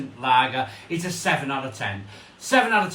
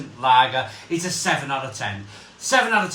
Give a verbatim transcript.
lager. It's a seven out of ten. seven out of ten.